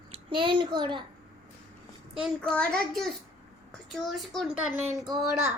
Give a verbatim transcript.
నేను కూడా నేను కూడా చూస్ చూసుకుంటాను నేను కూడా